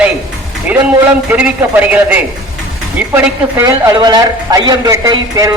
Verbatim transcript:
இதன் மூலம் தெரிவிக்கப்படுகிறது. இப்படிக்கு செயல் அலுவலர் ஐயம்பேட்டை பேரூர்